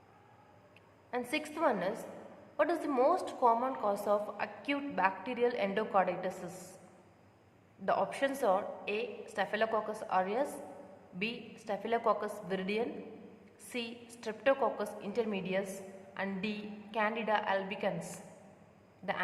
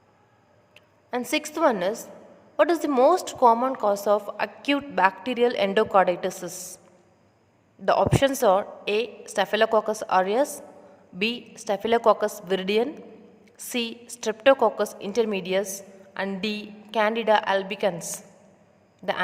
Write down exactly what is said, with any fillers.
And sixth one is, what is the most common cause of acute bacterial endocarditis? The options are A. Staphylococcus aureus, B. Staphylococcus viridian, C. Streptococcus intermedius, and D. Candida albicans.